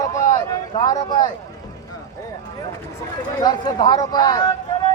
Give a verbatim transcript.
दहा रुपये चारशे दहा रुपये